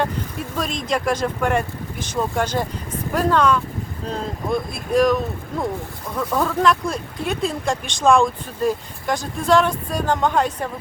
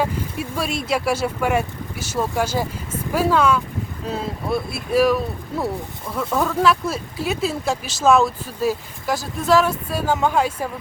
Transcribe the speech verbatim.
підборіддя, каже, вперед пішло, каже, спина, ну, грудна клітинка пішла от сюди. Каже, ти зараз це намагайся